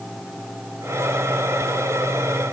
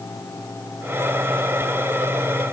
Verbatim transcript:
(no speech)